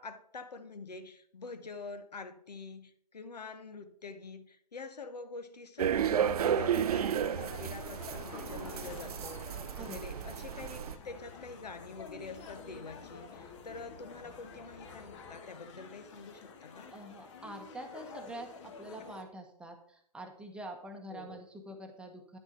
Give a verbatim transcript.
आत्ता पण म्हणजे भजन, आरती किंवा नृत्यगीत या सर्व गोष्टी वगैरे असे काही त्याच्यात काही गाणी वगैरे असतात देवाची. तर तुम्हाला कोणती माहिती आहे का? त्याबद्दल काही सांगू शकता का? अ, आरत्या तर सगळ्याच आपल्याला पाठ असतात. आरती ज्या आपण हो, घरामध्ये हो. सुख करता दुःख